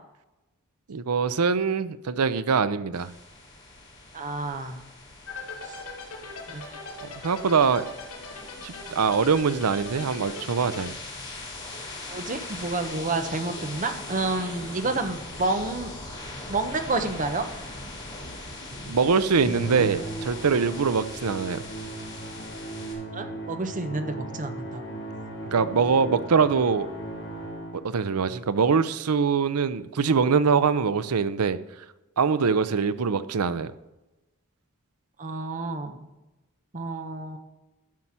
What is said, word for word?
이것은 전자기기가 아닙니다. 아, 생각보다 쉽, 아, 어려운 문제는 아닌데? 한번 맞춰봐, 잘. 뭐지? 뭐가, 뭐가 잘못됐나? 음, 이것은 먹, 먹는 것인가요? 먹을 수 있는데, 절대로 일부러 먹진 않아요. 응? 먹을 수 있는데 먹진 않는다. 그러니까, 먹어, 먹더라도, 뭐 어떻게 설명하지? 그러니까, 먹을 수는, 굳이 먹는다고 하면 먹을 수 있는데, 아무도 이것을 일부러 먹진 않아요. 어, 어,